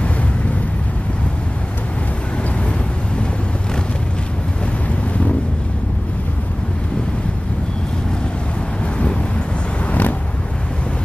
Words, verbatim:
(no speech)